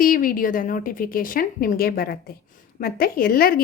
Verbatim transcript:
ಪ್ರತಿ ವಿಡಿಯೋದ ನೋಟಿಫಿಕೇಷನ್ ನಿಮಗೆ ಬರುತ್ತೆ. ಮತ್ತು ಎಲ್ಲರಿಗೂ